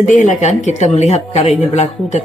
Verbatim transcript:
Sedih lah kan kita melihat perkara ini berlaku.